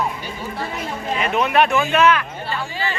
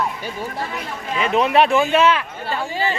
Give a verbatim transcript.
हे दोनदा दोनदा